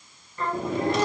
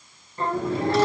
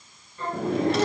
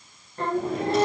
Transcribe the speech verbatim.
(no speech)